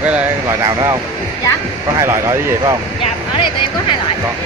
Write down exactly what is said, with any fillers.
Cái loại nào nữa không? Dạ. Có hai loại đó cái gì phải không? Dạ, ở đây tụi em có hai loại. Còn